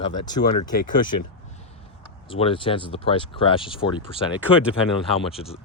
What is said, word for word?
have that two hundred K cushion, is what are the chances the price crashes forty percent? It could, depending on how much it's